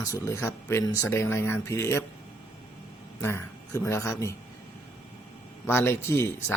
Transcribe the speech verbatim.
สุดเลยครับเป็นแสดงรายงาน พี ดี เอฟ นะขึ้นมาแล้วครับนี่บ้านเลขที่